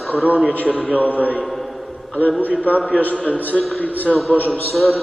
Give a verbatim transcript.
koronie cierniowej, ale mówi papież w encyklice o Bożym Sercu,